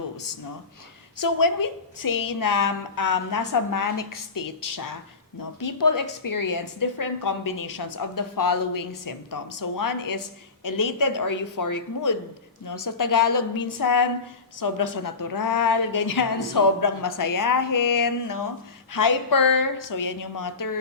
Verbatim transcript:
dose, no? So when we say na um, nasa manic state siya, no, people experience different combinations of the following symptoms. So one is elated or euphoric mood. No, sa Tagalog minsan sobra sa natural, ganyan, sobrang masayahin, no? Hyper, so yan yung mga terms.